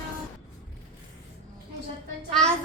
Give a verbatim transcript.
आज